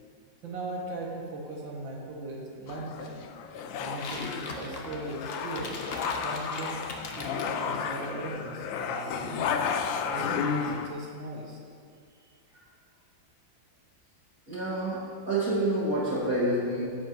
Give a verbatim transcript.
So now I try to focus on my progress in lifestyle, not the physical story experience, confidence, peace, and self-awareness. Always just noise. Yeah, also, you know what surprises me?